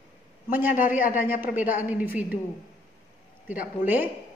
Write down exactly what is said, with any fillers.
menyadari adanya perbedaan individu. Tidak boleh